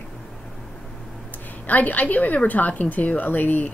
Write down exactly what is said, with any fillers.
I do, I do remember talking to a lady